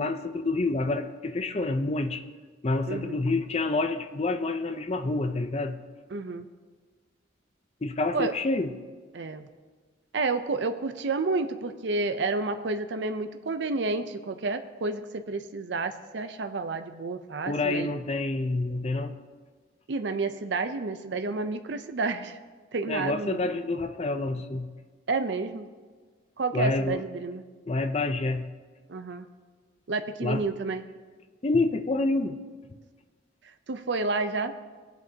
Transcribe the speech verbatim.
lá no centro do Rio, agora porque fechou, né? Um monte. Mas no centro uhum. do Rio tinha loja, tipo, duas lojas na mesma rua, tá ligado? Uhum. E ficava sempre Pô, cheio. É. É, eu, eu curtia muito, porque era uma coisa também muito conveniente. Qualquer coisa que você precisasse, você achava lá de boa, fácil. Por aí né? não tem, não tem não? E na minha cidade, minha cidade é uma microcidade. Tem é nada. É igual a cidade do Rafael lá no sul. É mesmo? Qual que é a cidade é, dele? Né? Lá é Bagé. Uhum. Lá é pequenininho lá... também? Pequenininho, tem porra nenhuma. Tu foi lá já?